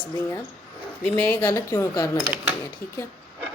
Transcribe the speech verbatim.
ਦੱਸਦੀ ਹਾਂ ਵੀ ਮੈਂ ਇਹ ਗੱਲ ਕਿਉਂ ਕਰਨ ਲੱਗੀ ਹਾਂ। ਠੀਕ ਹੈ,